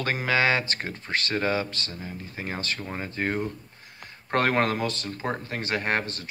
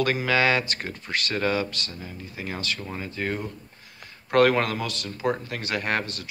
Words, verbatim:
folding mat, good for sit-ups and anything else you want to do. Probably one of the most important things I have is a